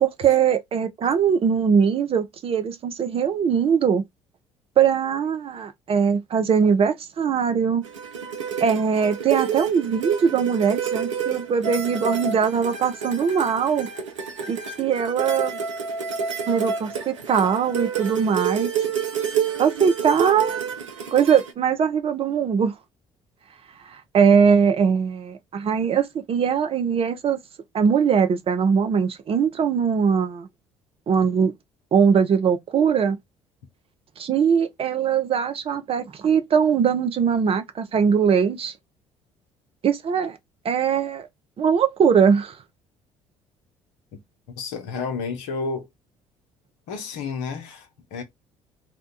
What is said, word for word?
porque está num, num nível que eles estão se reunindo para é, fazer aniversário. É, tem até um vídeo da mulher dizendo que o bebê reborn dela estava passando mal e que ela levou para o hospital e tudo mais. Assim, tá coisa mais horrível do mundo. É, é, aí, assim, e, ela, e essas é, mulheres, né, normalmente entram numa uma onda de loucura que elas acham até que estão dando de mamar, que tá saindo leite. Isso é, é uma loucura. Nossa, realmente eu. Assim, né? É,